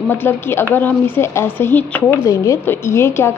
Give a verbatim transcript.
मतलब कि अगर हम इसे ऐसे ही छोड़ देंगे तो ये क्या